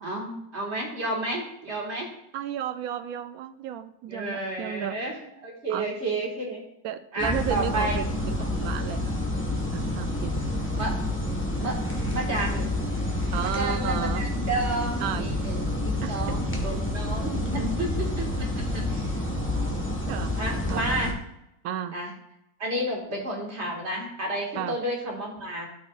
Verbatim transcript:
เอาเอาไหมยอมไหมยอมไหมอ่ะยอมยอมยอมอ่ะยอมเยอมแล้วยอมแล้วอโอเคอ๋อโอเคโอเคแต่อ่ะแล้วถ้าเกิดต่อไปมีของเป็นเป็นของหวานเลยอ่ะถามกินมะมะมะจังอ๋อมะจังมะมะจังดองอ่าอีกหนึ่งอีกสองกลมน้องค่ะอ่ะมาอ่าอ่ะอันนี้หนูเป็นคนถามนะอะไรขึ้นต้นค่ะด้วยคำว่ามา